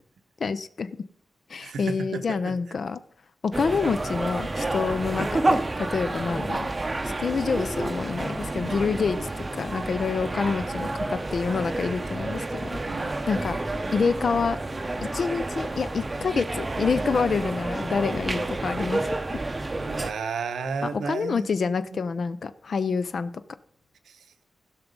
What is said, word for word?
確かに。えー、じゃあなんか、お金持ちの人の中で、例えばなんだろう、スティーブ・ジョブズはもういないですけど、ビル・ゲイツとか、なんかいろいろお金持ちの方って世の中いると思うんですけど、なんか入れ替わ、いちにち、いや、いっかげつ入れ替われるなら誰がいいとかあります？あ、あー、お金持な、ちじゃなくてもなんか俳優さんとか。